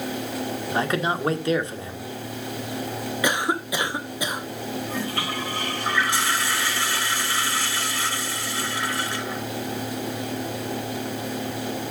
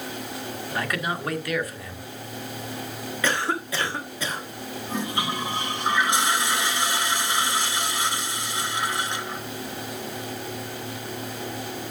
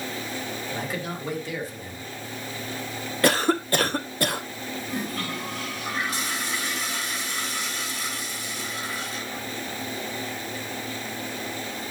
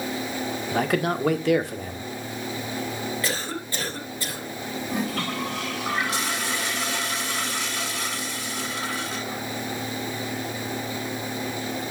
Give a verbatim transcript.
But I could not wait there for them.